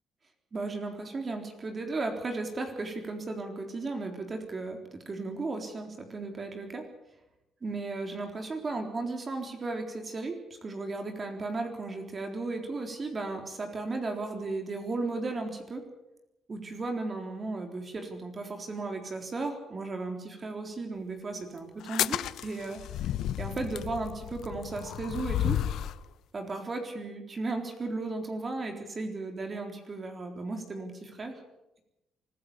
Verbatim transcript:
Bah, j'ai l'impression qu'il y a un petit peu des deux. Après, j'espère que je suis comme ça dans le quotidien, mais peut-être que peut-être que je me gourre aussi, hein, ça peut ne pas être le cas. Mais, heu, j'ai l'impression que, ouais, en grandissant un petit peu avec cette série, parce que je regardais quand même pas mal quand j'étais ado et tout aussi, ben, ça permet d'avoir des des rôles modèles un petit peu. Où tu vois, même à un moment, heu, Buffy, elle s'entend pas forcément avec sa sœur. Moi, j'avais un petit frère aussi, donc des fois, c'était un peu tendu et heu et en fait, de voir un petit peu comment ça se résout et tout, bah, parfois tu tu mets un petit peu de l'eau dans ton vin et tu essayes de d'aller un petit peu vers, heu bah, moi, c'était mon petit frère